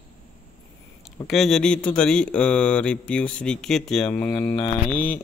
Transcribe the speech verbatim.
Oke, jadi itu tadi uh, review sedikit ya mengenai